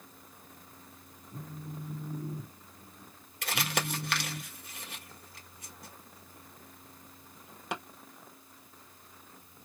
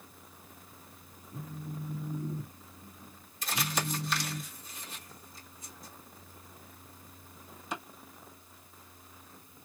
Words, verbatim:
(no speech)